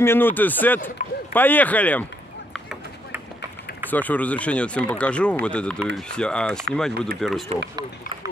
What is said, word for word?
Минуты сет. Поехали! С вашего разрешения вот всем покажу. Вот этот все. А снимать буду первый стол.